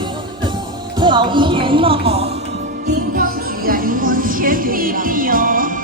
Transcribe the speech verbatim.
好姻缘哦，姻局啊，姻缘前弟弟哦。